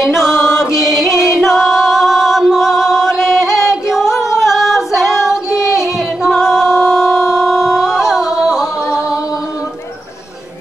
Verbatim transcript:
Nogino more